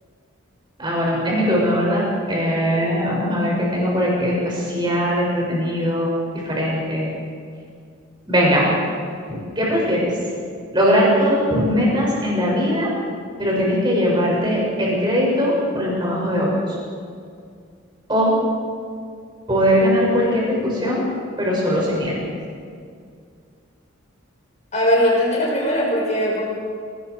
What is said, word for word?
Ah, bueno, es mi turno, ¿verdad? Eh, vamos a ver qué tengo por aquí especial, entretenido, diferente. Venga, ¿qué prefieres? ¿Lograr todas tus metas en la vida, pero tienes que llevarte el crédito por el trabajo de otros? ¿O poder ganar cualquier discusión, pero solo si mientes? A ver, no entendí la primera porque